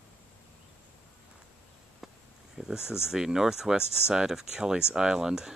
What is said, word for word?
Okay, this is the northwest side of Kelleys Island.